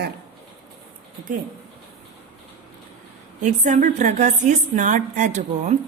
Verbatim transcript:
Okay. Example, Prakash is not at home.